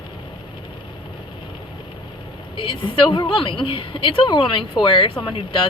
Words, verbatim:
it's overwhelming. It's overwhelming for someone who does